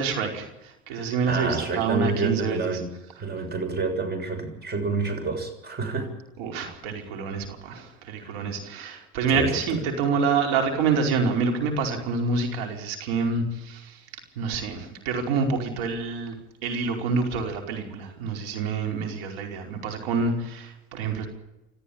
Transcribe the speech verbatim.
Shrek, que ese sí me las he Ah, visto Shrek cada una también, esa quince me la vi. veces. Me la aventé el otro día también, Shrek, Shrek uno y Shrek dos. Uf, peliculones, papá, peliculones. Pues mira Sí, que sí, te exactamente. tomo la, la recomendación. A mí lo que me pasa con los musicales es que, mm, no sé, pierdo como un poquito el, el hilo conductor de la película. No sé si me, me sigas la idea. Me pasa con, por ejemplo,